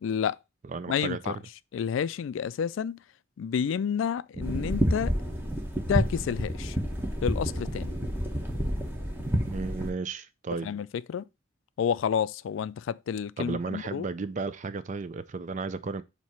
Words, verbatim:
لا، ولا ما محتاجة ترجع؟ ينفعش الهاشنج اساسا. بيمنع ان انت تعكس الهاش للاصل تاني. مم، ماشي انت طيب. فاهم الفكرة؟ هو خلاص، هو انت خدت طب الكلمة لما انا احب كنترول. اجيب بقى الحاجة، طيب افرض انا عايز اقارن